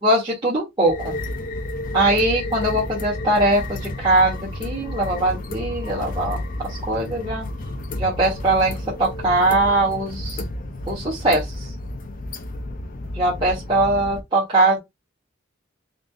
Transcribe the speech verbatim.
Gosto de tudo um pouco. Aí, quando eu vou fazer as tarefas de casa aqui, lavar vasilha, lavar as coisas, já, já peço para Alexa tocar os, os sucessos. Já peço para ela tocar